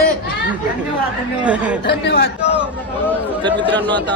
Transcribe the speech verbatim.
धन्यवाद धन्यवाद धन्यवाद. तर मित्रांनो आता